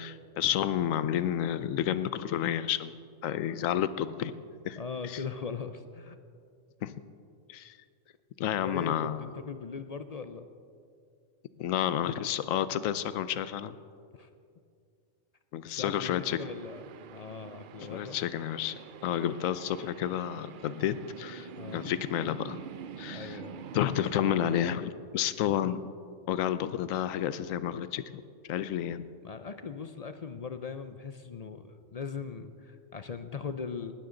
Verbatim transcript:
بس هم عاملين لجان إلكترونية عشان يزعلوا التطبيق. اه كده خلاص. لا يا عم ايه كنت أنا بتاكل بالليل برضو ولا؟ لا أنا لسه اه تصدق لسه واكل من شوية فعلا. أنا لسه الساعة واكل فرايد خمسة كده تشيكن. ولا؟ اه اكل فرايد غدا. تشيكن يا باشا. اه جبتها الصبح كده اتغديت. كان اه في كمالة بقى. ايوه. رحت مكمل عليها. بس طبعا وجع البطن ده حاجة أساسية مع الفرايد تشيكن، مش عارف ليه يعني. مع الاكل، بص الاكل من بره دايما بحس انه لازم عشان تاخد